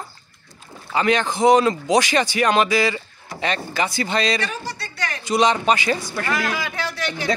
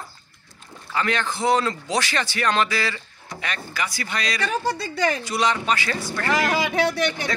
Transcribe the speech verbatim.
আমি এখন বসে আছি আমাদের এক গাছি ভাইয়ের চুলার পাশে।